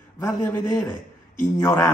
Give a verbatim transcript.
Valle a vedere, ignorante.